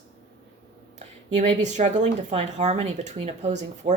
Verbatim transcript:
You may be struggling to find harmony between opposing forces.